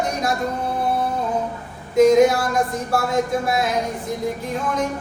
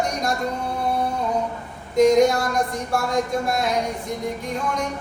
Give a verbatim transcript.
ਨਾ ਤੂੰ ਤੇਰੇ ਨਸੀਬਾਂ ਵਿੱਚ ਮੈਂ ਨਹੀਂ ਸੀ ਲਿਖੀ ਹੋਣੀ।